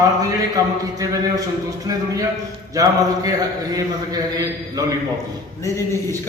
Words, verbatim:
ਸਰਕਾਰ ਦੇ ਜਿਹੜੇ ਕੰਮ ਕੀਤੇ ਹੋਏ ਨੇ ਉਹ ਸੰਤੁਸ਼ਟ ਨੇ ਦੁਨੀਆ ਜਾਂ ਮਤਲਬ ਕਿ ਇਹ ਮਤਲਬ ਕਿ ਇਹ ਲੋਲੀਪੌਪ ਨਹੀਂ ਨਹੀਂ ਨਹੀਂ ਇਸ